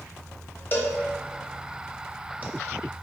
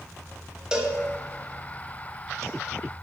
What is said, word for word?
(no speech)